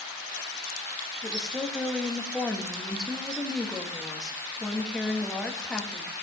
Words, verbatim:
It was still early in the forenoon when two little negro girls, one carrying a large package